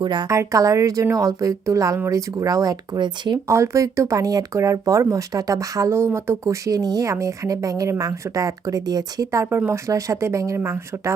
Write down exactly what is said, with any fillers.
গুঁড়া আর কালারের জন্য অল্প একটু লাল মরিচ গুঁড়াও অ্যাড করেছি। অল্প একটু পানি অ্যাড করার পর মশলাটা ভালো মতো কষিয়ে নিয়ে আমি এখানে ব্যাঙের মাংসটা অ্যাড করে দিয়েছি। তারপর মশলার সাথে ব্যাঙের মাংসটা